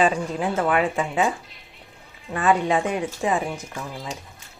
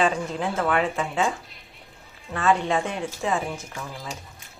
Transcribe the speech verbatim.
அரைஞ்சிக்கணும். இந்த வாழைத்தண்டை நார் இல்லாத எடுத்து அரைஞ்சிக்கோங்க. இந்த மாதிரி